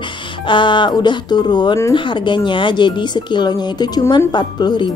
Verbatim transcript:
uh, udah turun harganya, jadi sekilonya itu cuma empat puluh ribu.